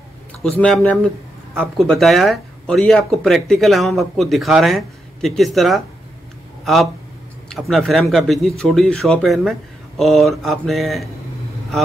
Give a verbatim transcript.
उसमें हमने हमने आपको बताया है और ये आपको प्रैक्टिकल हम आपको दिखा रहे हैं कि किस तरह आप अपना फ्रेम का बिजनेस, छोटी शॉप है इनमें और आपने